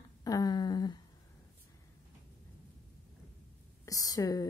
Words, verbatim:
euh, ce,